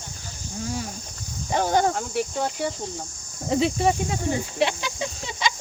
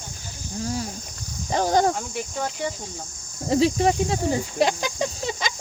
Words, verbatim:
হুম, আমি দেখতে পাচ্ছি না, শুনলাম। দেখতে পাচ্ছি না, শুনেছি।